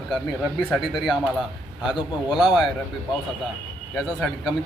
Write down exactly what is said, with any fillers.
सरकारने रब्बीसाठी तरी आम्हाला हा जो ओलावा आहे रब्बी पावसाचा त्याच्यासाठी कमीत